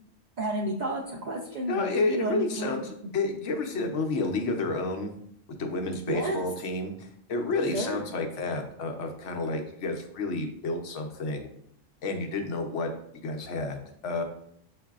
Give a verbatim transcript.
Had any thoughts or questions? No, What it, it what do really you think? sounds. Did you ever see that movie A League of Their Own with the women's baseball Yes, team? It for really sounds sure. like that, uh, of kind of like you guys really built something and you didn't know what you guys had. Uh,